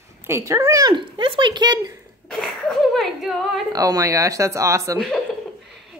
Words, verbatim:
Okay, turn around. This way, kid. Oh my god. Oh my gosh, that's awesome.